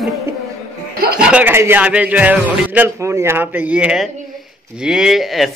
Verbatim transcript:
तो गाइस यहाँ पे जो है ओरिजिनल फोन यहाँ पे ये है, ये